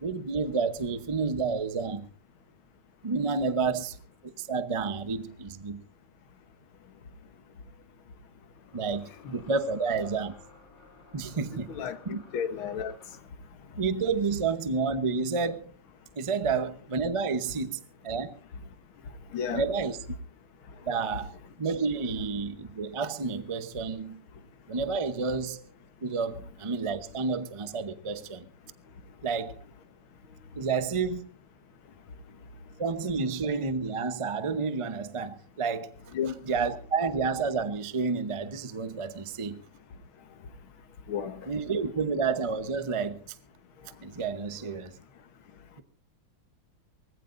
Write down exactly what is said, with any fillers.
Would you believe that we finished that exam? Mina never s- sat down and read his book, like prepare for that exam. People are gifted like that. He told me something one day. He said, he said that whenever he sits, eh, Yeah. whenever he sits, that maybe he, they ask him a question, whenever he just stood up, I mean, like stand up to answer the question, like it's as if something is showing him the answer. I don't know if you understand. Like Yeah. there's and the answers have been showing him that this is what what he say. Wow. And the day he told me that, I was just like, this guy is not serious.